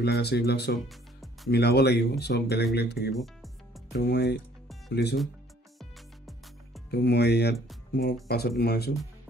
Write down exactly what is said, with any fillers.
এইবিলাক আছে এইবিলাক সব মিলাব লাগিব সব বেলেগ বেলেগ থাকিব তো মই খুলিছো তো মই ইয়াত মই পাছত মাৰিছো